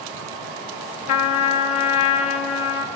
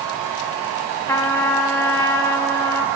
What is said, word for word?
(no speech)